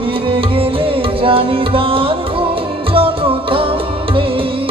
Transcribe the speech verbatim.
ফিরে গেলে জানি তার